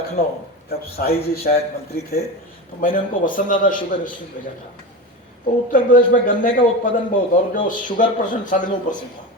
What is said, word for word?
लखनऊ, तब शाही जी शायद मंत्री थे, तो मैंने उनको वसंतदाता शुगर इंस्टीट्यूट भेजा था। तो उत्तर प्रदेश में गन्ने का उत्पादन बहुत, और जो शुगर परसेंट साढ़े नौ परसेंट था।